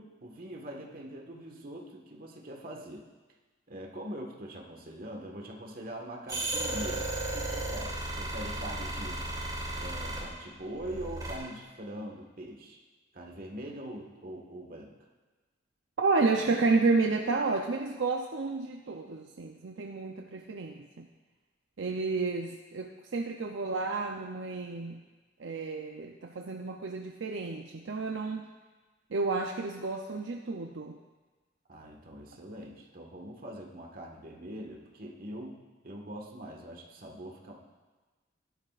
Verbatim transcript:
o vinho vai depender do risoto que você quer fazer. É, como eu estou te aconselhando, eu vou te aconselhar uma carne vermelha. Você quer carne de, é, carne de boi ou carne de frango, peixe? Carne vermelha ou, ou, ou branca? Olha, acho que a carne vermelha tá ótima. Eles gostam de todas, assim, eles não têm muita preferência. Eles, eu, sempre que eu vou lá, minha mãe é, tá fazendo uma coisa diferente. Então eu não, eu acho que eles gostam de tudo. Ah, então excelente. Então vamos fazer com uma carne vermelha, porque eu, eu gosto mais. Eu acho que o sabor fica